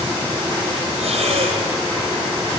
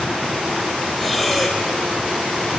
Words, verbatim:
(no speech)